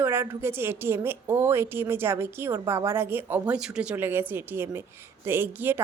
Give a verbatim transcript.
ওরা ঢুকেছে এটিএমে। ও এটিএমে যাবে কি, ওর বাবার আগে অভয় ছুটে চলে গেছে এটিএমে। তো এগিয়ে